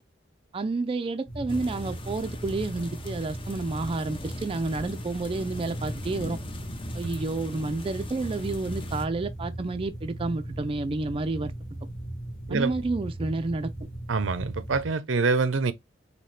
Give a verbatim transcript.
அந்த இடத்த வந்து நாங்க போறதுக்குள்ளேயே வந்துட்டு அது அஸ்தமனம் ஆக ஆரம்பிச்சுருச்சு. நாங்க நடந்து போம்போதே வந்து மேல பார்த்துட்டே வரோம். "ஐய்யய்யோ! நம்ம அந்த இடத்துல உள்ள வியூ வந்து காலையில பார்த்த மாரியே இப்ப எடுக்காம விட்டுட்டோமே!" அப்படிங்கிற மாரி வருத்தப்பட்டோம். அந்த இதுல மாதிரியும் ஒரு சில நேரம் நடக்கும். ஆமாங்க. இப்ப பார்த்தீங்கன்னா, இத வந்து நீ